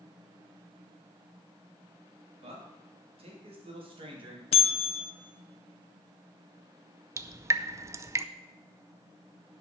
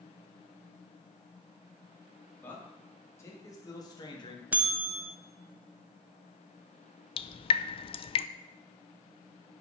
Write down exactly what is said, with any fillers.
But take this little stranger.